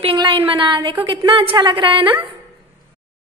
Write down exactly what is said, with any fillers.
Pink line बना, देखो कितना अच्छा लग रहा है ना।